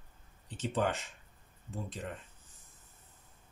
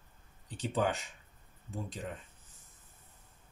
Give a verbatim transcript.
экипаж бункера.